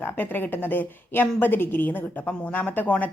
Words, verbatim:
അപ്പോൾ എത്ര കിട്ടുന്നത് എൺപത് ഡിഗ്രി എന്ന് കിട്ടും. അപ്പം മൂന്നാമത്തെ കോണ